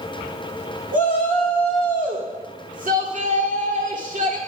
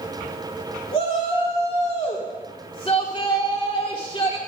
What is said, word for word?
(no speech)